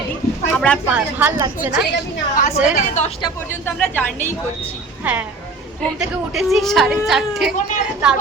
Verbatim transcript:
আমরা ভাল লাগছে না, দশটা পর্যন্ত আমরা জার্নি করছি। হ্যাঁ, ঘুম থেকে উঠেছি সাড়ে চারটে,